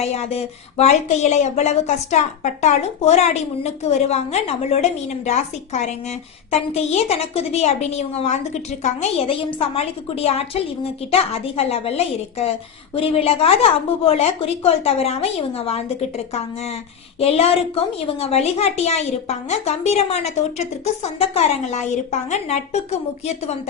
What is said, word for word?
கிடையாது. வாழ்க்கையில எவ்வளவு கஷ்டப்பட்டாலும் போராடி முன்னுக்கு வருவாங்க நம்மளோட மீனம் ராசிக்காரங்க. தன் கையே தனக்குதவி அப்படின்னு இவங்க வாழ்ந்துகிட்டு இருக்காங்க. எதையும் சமாளிக்கக்கூடிய ஆற்றல் இவங்க கிட்ட அதிக லெவல்ல இருக்கு. ஒரு விலகாத அம்பு போல குறிக்கோள் தவறாம இவங்க வாழ்ந்துகிட்டு இருக்காங்க. எல்லாருக்கும் இவங்க வழிகாட்டியா இருப்பாங்க. கம்பீரமான தோற்றத்திற்கு சொந்தக்காரங்களா இருப்பாங்க. நட்புக்கு முக்கியத்துவம்